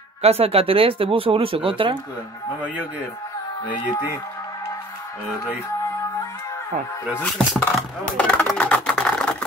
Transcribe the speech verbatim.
Casa Caterés de Bus Evolution contra. No me había que Y T. Rey. Ah.